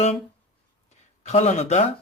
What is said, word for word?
Kalanı da